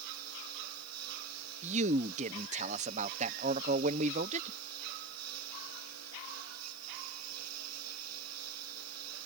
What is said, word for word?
You didn't tell us about that article when we voted.